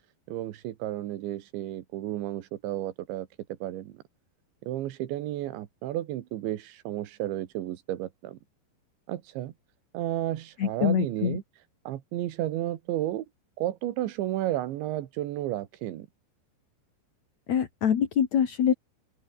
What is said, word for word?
এবং সে কারণে যে সে গরুর মাংসটাও অতটা খেতে পারেন না। এবং সেটা নিয়ে আপনারও কিন্তু বেশ সমস্যা রয়েছে বুঝতে পারলাম। আচ্ছা, আ একদম, সারাদিনে একদম। আপনি সাধারণত কতটা সময় রান্নার জন্য রাখেন? অ্যা আমি কিন্তু আসলে